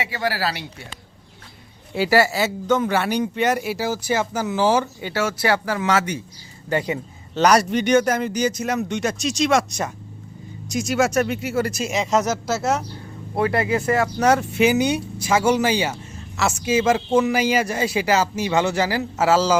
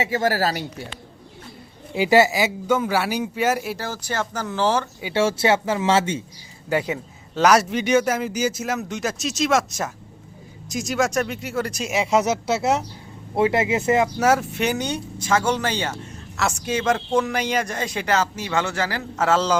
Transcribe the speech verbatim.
একেবারে running pair, এটা একদম রানিং পেয়ার। এটা হচ্ছে আপনার নর, এটা হচ্ছে আপনার মাদি। দেখেন লাস্ট ভিডিওতে আমি দিয়েছিলাম দুইটা চিচি বাচ্চা, চিচি বাচ্চা বিক্রি করেছি এক হাজার টাকা, ওইটা গেছে আপনার ফেনী ছাগল নাইয়া। আজকে এবার কোন নাইয়া যায় সেটা আপনি ভালো জানেন আর আল্লাহ